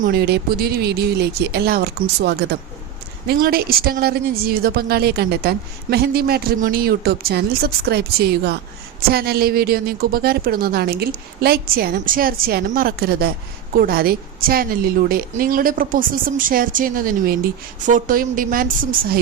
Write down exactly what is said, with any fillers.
മോണിയുടെ പുതിയൊരു വീഡിയോയിലേക്ക് എല്ലാവർക്കും സ്വാഗതം. നിങ്ങളുടെ ഇഷ്ടങ്ങളറിഞ്ഞ ജീവിത പങ്കാളിയെ കണ്ടെത്താൻ mehndi matrimony YouTube channel subscribe ചെയ്യുക. ചാനലിലെ വീഡിയോ നിങ്ങൾക്ക് ഉപകാരപ്പെടുന്നതാണെങ്കിൽ ലൈക്ക് ചെയ്യാനും ഷെയർ ചെയ്യാനും മറക്കരുത്. കൂടാതെ ചാനലിലൂടെ നിങ്ങളുടെ പ്രപ്പോസൽസും ഷെയർ ചെയ്യുന്നതിനു വേണ്ടി ഫോട്ടോയും ഡിമാൻഡ്സും സഹിതം